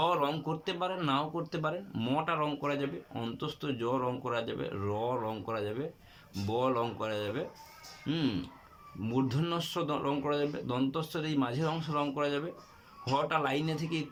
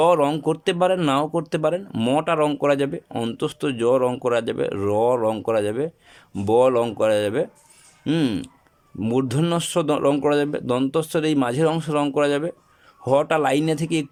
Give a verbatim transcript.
রং করতে পারেন, নাও করতে পারেন। মটা রং করা যাবে, অন্তস্থ জ রং করা যাবে, র রং করা যাবে, ব রং করা যাবে, হুম মূর্ধন্যস্ব রং করা যাবে, দন্তস্বর এই মাঝের অংশ রং করা যাবে। হটা লাইনে থেকে